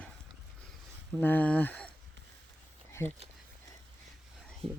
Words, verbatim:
na